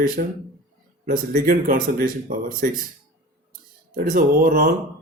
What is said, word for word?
plus ligand concentration power six. That is the overall